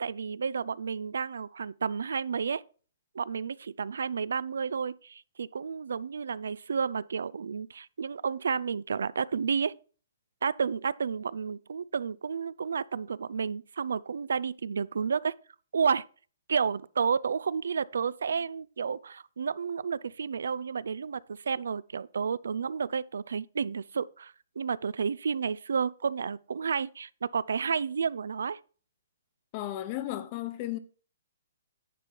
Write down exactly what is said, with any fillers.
Tại vì bây giờ bọn mình đang là khoảng tầm hai mấy ấy, bọn mình mới chỉ tầm hai mấy ba mươi thôi, thì cũng giống như là ngày xưa mà kiểu những ông cha mình kiểu là đã từng đi ấy, đã từng đã từng bọn mình cũng từng cũng cũng là tầm tuổi bọn mình, xong rồi cũng ra đi tìm đường cứu nước ấy. Ui, kiểu tớ tớ cũng không nghĩ là tớ sẽ kiểu ngẫm ngẫm được cái phim ấy đâu, nhưng mà đến lúc mà tớ xem rồi kiểu tớ tớ ngẫm được ấy, tớ thấy đỉnh thật sự. Nhưng mà tớ thấy phim ngày xưa công nhận là cũng hay, nó có cái hay riêng của nó ấy. Ờ, nếu mà coi phim